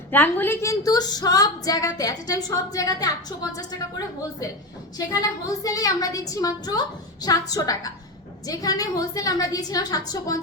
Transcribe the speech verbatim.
রাঙ্গুলি কিন্তু সব জায়গাতে এট এ টাইম সব জায়গাতে আটশো পঞ্চাশ টাকা করে হোলসেল, সেখানে হোলসেলেই আমরা দিচ্ছি মাত্র সাতশো টাকা, যেখানে হোলসেল আমরা দিয়েছিলাম সাতশো পঞ্চাশ